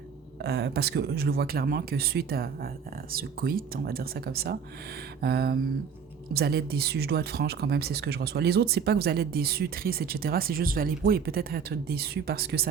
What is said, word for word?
Euh, parce que je le vois clairement que suite à, à, à ce coït, on va dire ça comme ça, euh, vous allez être déçus. Je dois être franche quand même, c'est ce que je reçois. Les autres, c'est pas que vous allez être déçus, tristes, et cetera. C'est juste que vous allez, oui, peut-être être déçus parce que ça